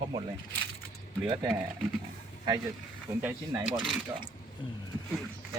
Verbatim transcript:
ครบหมดเลยเหลือแต่ใครจะสนใจชิ้นไหนบอดี้ก็